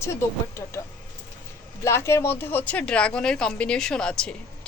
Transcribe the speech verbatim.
হচ্ছে দোপাট্টাটা ব্ল্যাকের মধ্যে হচ্ছে ড্রাগনের কম্বিনেশন আছে,